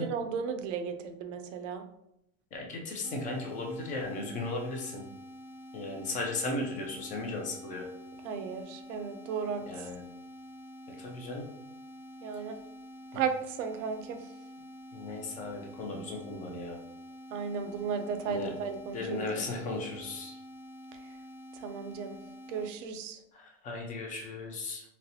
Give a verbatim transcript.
olduğunu dile getirdi mesela. Ya getirsin kanki, olabilir yani. Üzgün olabilirsin. Yani sadece sen mi üzülüyorsun? Senin mi canın sıkılıyor? Hayır. Evet, doğru, haklısın. Yani. E tabii canım. Yani. Haklısın kankim. Neyse abi, konular uzun bunlar ya. Aynen, bunları detaylı yani, detaylı konuşuruz. Derinlemesine konuşuruz. Tamam canım. Görüşürüz. Haydi görüşürüz.